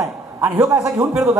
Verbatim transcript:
आणि ह्यो काय असा घेऊन फिरत होता